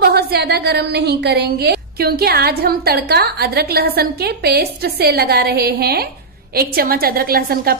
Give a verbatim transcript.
बहुत ज्यादा गरम नहीं करेंगे क्योंकि आज हम तड़का अदरक लहसुन के पेस्ट से लगा रहे हैं। एक चम्मच अदरक लहसुन का